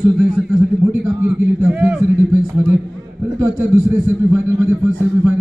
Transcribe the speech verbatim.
संघासाठी मोठी कामगिरी केली त्या ऑफेन्स आणि डिफेन्स मध्ये, परंतु आजच्या दुसऱ्या सेमीफायनल मध्ये फर्स्ट सेमीफायनल